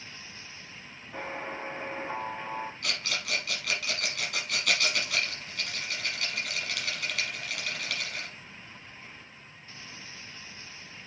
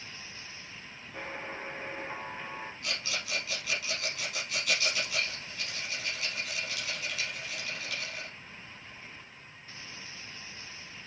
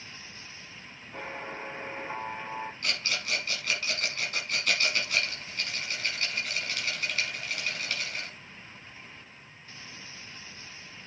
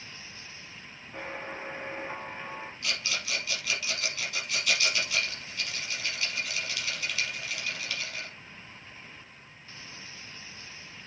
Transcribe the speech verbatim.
(no speech)